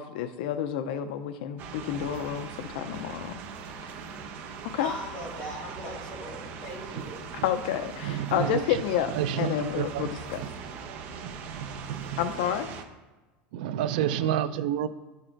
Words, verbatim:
If the others are available, we can we can do a room sometime tomorrow. Okay. Okay. Uh, just hit me up and then we'll, we'll discuss. I'm sorry? I said shalom to the room.